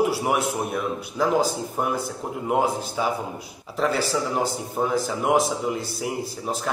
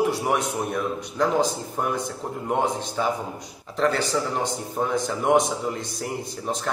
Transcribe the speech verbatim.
Todos nós sonhamos. Na nossa infância, quando nós estávamos atravessando a nossa infância, a nossa adolescência, nós